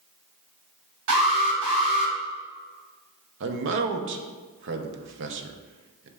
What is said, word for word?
I'm out, cried the professor, and